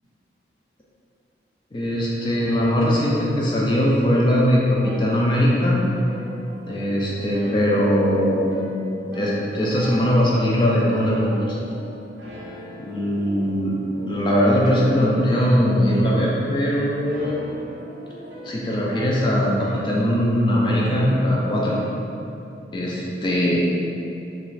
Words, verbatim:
Este, la más reciente que salió fue la de Capitán América. Este, pero es- esta semana va a salir la de Thunderbolts. L- La verdad yo sí me la planeo irla a ver, pero si te refieres a Capitán América, la cuatro, este,